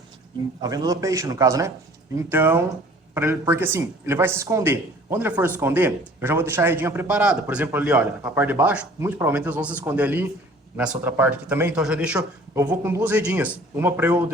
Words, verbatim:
a venda do peixe, no caso, né? Então, pra ele, porque assim, ele vai se esconder. Quando ele for se esconder, eu já vou deixar a redinha preparada. Por exemplo, ali, olha, a parte de baixo, muito provavelmente eles vão se esconder ali, nessa outra parte aqui também. Então, eu já deixo, eu vou com duas redinhas. Uma para eu